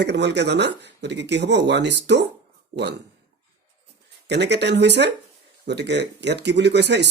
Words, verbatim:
থাকে তোমালোকে জানা গতিকে কি হ'ব one is to one কেনেকৈ ten হৈছে গতিকে ইয়াত কি বুলি কৈছে